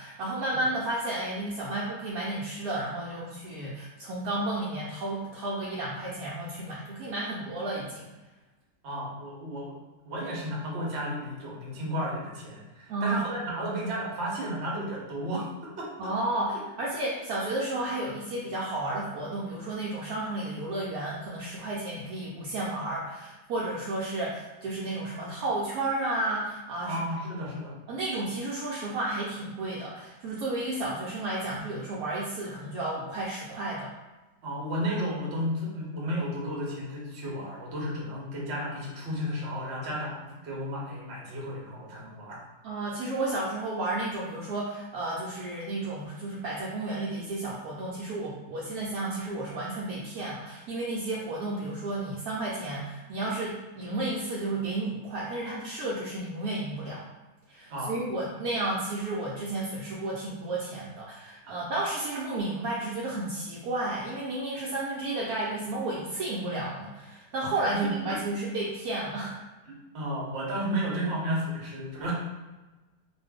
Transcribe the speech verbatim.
然后慢慢的发现，哎，那个小卖部可以买点吃的，然后就去从钢镚里面掏掏个一两块钱，然后去买，就可以买很多了已经。啊，我我我也是拿过家里那种零钱罐儿里的钱，但是后来拿了被家长发现了，拿的有点儿多。哦，而且小学的时候还有一些比较好玩儿的活动，比如说那种商场里的游乐园，可能十块钱你可以无限玩儿，或者说是就是那种什么套圈儿啊啊什么，啊，是的，是的。呃那种其实说实话还挺贵的，就是作为一个小学生来讲，就有的时候玩儿一次可能就要五块十块的。啊，我那种我都我没有足够的钱自己去玩儿，我都是只能跟家长一起出去的时候，让家长给我买买机会，然后我才能玩儿。啊，其实我小时候玩儿那种，比如说，呃，就是那种就是摆在公园里的一些小活动，其实我我现在想想，其实我是完全被骗了，因为那些活动，比如说你三块钱，你要是赢了一次就会给你五块，但是它的设置是你永远赢不了，所啊，以我那样其实我之前损失过挺多钱的。呃，当时其实不明白，只是觉得很奇怪，因为明明是三分之一的概率，怎么我一次赢不了呢？那后来就明白，其实是被骗了。啊，我倒是没有这方面损失，主要